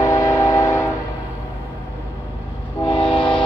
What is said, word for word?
(no speech)